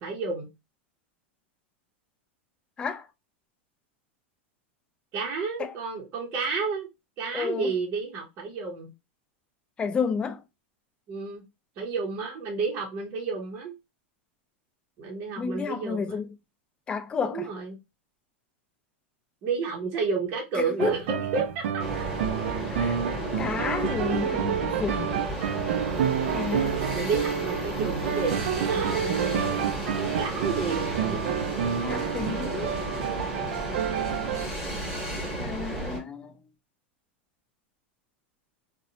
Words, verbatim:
phải dùng hả? Cá, con con cá đó, cá ừ. gì đi học phải dùng? Phải dùng á? Ừ, phải dùng á, mình đi học mình phải dùng á. Mình đi học mình, mình đi phải, học dùng mình phải dùng cá cược. Đúng à? Rồi. Đi học sao dùng cá cược được? Cá thì mình dùng. Mình đi học mình phải dùng cái gì? Cá gì? Cá cứng.